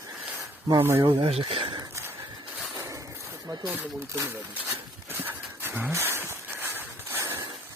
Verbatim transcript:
Мама і Олежик. На чорному нічого не видно.